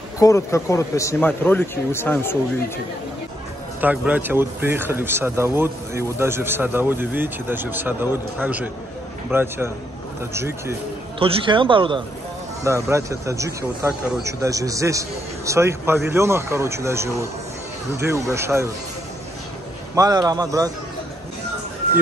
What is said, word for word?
коротко-коротко снимать ролики, и вы сами все увидите. Так, братья, вот приехали в садовод, и вот даже в садоводе, видите, даже в садоводе также братья таджики. Таджики, а, баруда? Да, братья таджики, вот так, короче, даже здесь, в своих павильонах, короче, даже вот людей угощают. Маля Рамад, брат.